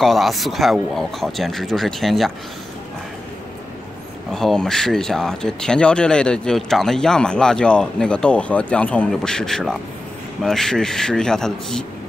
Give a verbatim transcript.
高达四块五啊！我靠，简直就是天价。然后我们试一下啊，就甜椒这类的就长得一样嘛，辣椒那个豆和洋葱我们就不试吃了。我们试试一下它的鸡。